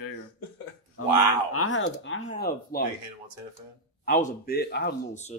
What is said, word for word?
There. Wow. I, mean, I have, I have like. Big Hannah Montana fan. I was a bit. I have a little sister.